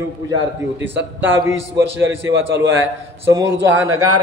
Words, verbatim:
पूजा आरती होती. सत्तावीस वर्ष झाली सेवा चालू आहे. समोर जो हा नगार